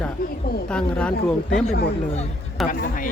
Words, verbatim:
จะตั้งร้านรวงเต็มไปหมดเลย